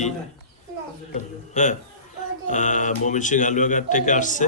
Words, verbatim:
হ্যাঁ ময়মনসিংহ আলুয়াঘাট থেকে আসছে।